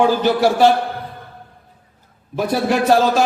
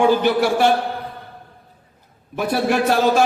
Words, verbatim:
उद्योग करतात, बचत गट चालवतात.